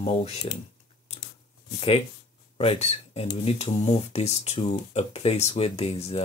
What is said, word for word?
motion. Okay, right, and we need to move this to a place where there's uh,